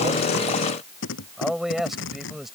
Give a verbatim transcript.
All we ask of people is